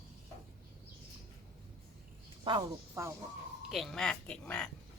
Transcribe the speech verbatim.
เฝ้าลูกเฝ้าเก่งมากเก่งมาก